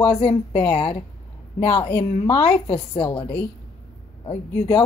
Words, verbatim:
wasn't bad. Now in my facility, you go